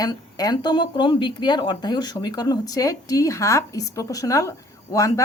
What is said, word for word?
এনতম ক্রম বিক্রিয়ার অর্ধায়ুর সমীকরণ হচ্ছে টি half is proportional one by